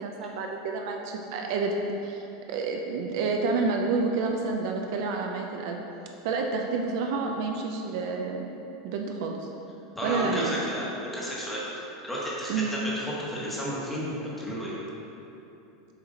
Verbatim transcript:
مثلًا بعد كده ما عدتش تبقى قادر آآ آآ تعمل مجهود وكده مثلًا لو باتكلم على عملية القلب، فلأ التخدير بصراحة ما يمشيش ل للبنت خالص طب أنا ولا ممكن لأي أسألِك س ممكن أسألِك سؤال؟ دلوقتي التخدير إمم. ده بتحطه في الإنسان بروتين والّا بتعمل له إيه؟